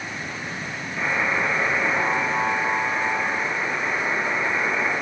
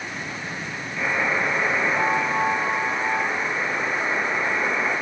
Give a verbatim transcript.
(no speech)